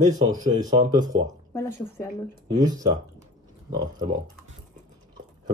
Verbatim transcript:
Mais ils sont, ils sont un peu froids. Voilà, chauffer alors. Juste ça. Non, c'est bon.